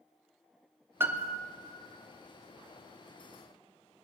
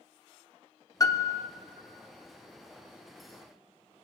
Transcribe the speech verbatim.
(no speech)